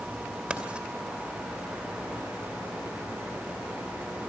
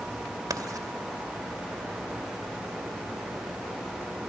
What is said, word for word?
(no speech)